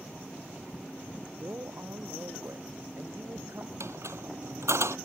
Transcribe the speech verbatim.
Go on your way, and you will come